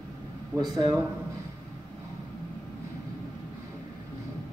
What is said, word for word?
whistle